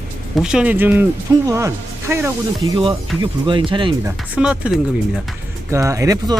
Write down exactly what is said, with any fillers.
옵션이 좀 풍부한 스타일하고는 비교와, 비교 불가인 차량입니다. 스마트 등급입니다. 그러니까 엘에프